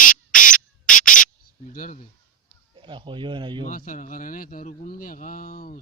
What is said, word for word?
स्पीडर they. Era joyo en ayuno. Más a la garaneta, rupunde, acá.